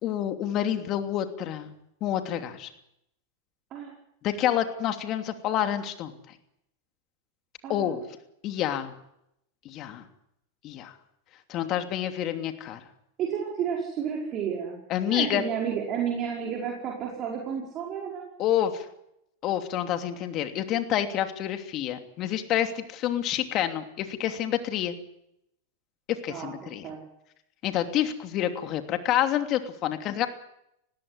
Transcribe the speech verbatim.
o, o marido da outra com outra gaja. Daquela que nós estivemos a falar antes de ontem. Ou, oh, ia, ia, ia. Tu não estás bem a ver a minha cara. E tu não tiraste fotografia? Amiga. A minha amiga, a minha amiga vai ficar passada quando souber, não? Ouve, ouve, tu não estás a entender. Eu tentei tirar fotografia, mas isto parece tipo filme mexicano. Eu fiquei sem bateria. Eu fiquei ah, sem bateria. Tá. Então tive que vir a correr para casa, meter o telefone a carregar